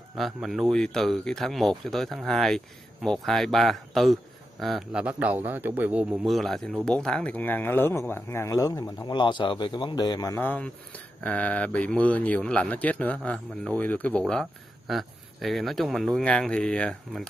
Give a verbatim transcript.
Đó, mình nuôi từ cái tháng một cho tới tháng hai, một, hai, ba, tư à, là bắt đầu nó chuẩn bị vô mùa mưa lại, thì nuôi bốn tháng thì con ngăn nó lớn rồi các bạn. Con ngăn nó lớn thì mình không có lo sợ về cái vấn đề mà nó à, bị mưa nhiều, nó lạnh nó chết nữa à, mình nuôi được cái vụ đó à. Thì nói chung mình nuôi ngan thì mình